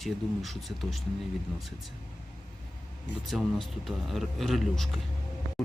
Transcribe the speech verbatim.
Я думаю, що це точно не відноситься. Бо це у нас тут релюшки.